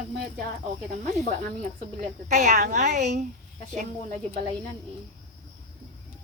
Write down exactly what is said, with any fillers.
Nagmayat siya, okay naman, iba ang aming aksubilan. Kaya nga eh. Kasi ang muna di balaynan eh.